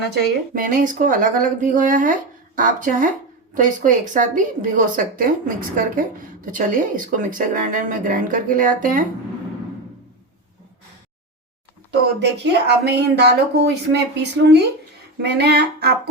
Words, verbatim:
चाहिए। मैंने इसको अलग अलग भिगोया है, आप चाहें तो इसको एक साथ भी भिगो सकते हैं मिक्स करके। तो चलिए इसको मिक्सर ग्राइंडर में ग्राइंड करके ले आते हैं। तो देखिए अब मैं इन दालों को इसमें पीस लूंगी। मैंने आपको